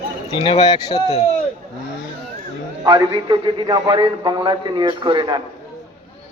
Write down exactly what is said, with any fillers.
তিনে ভাই একসাথে আরবিতে যদি না পারেন বাংলাতে নিয়ত করে নেন।